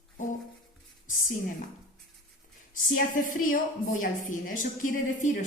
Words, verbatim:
o cinema. Si hace frío, voy al cine. Eso quiere decir